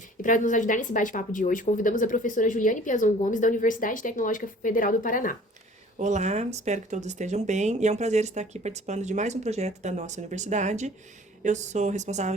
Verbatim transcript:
E para nos ajudar nesse bate-papo de hoje, convidamos a professora Juliane Piazon Gomes, da Universidade Tecnológica Federal do Paraná. Olá, espero que todos estejam bem e é um prazer estar aqui participando de mais um projeto da nossa universidade. Eu sou responsável